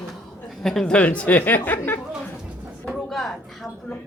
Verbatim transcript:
힘들지? 도로가 다 블록